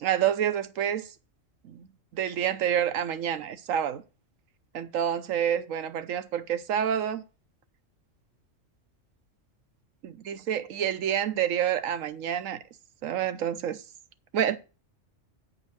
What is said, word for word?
a dos días después del día anterior a mañana, es sábado. Entonces, bueno, partimos porque es sábado. Dice, y el día anterior a mañana es sábado, entonces, bueno,